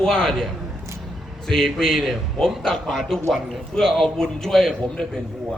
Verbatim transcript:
ว่าเนี่ยสี่ปีเนี่ยผมตักบาตรทุกวันเนี่ยเพื่อเอาบุญช่วยผมได้เป็นผู้ว่า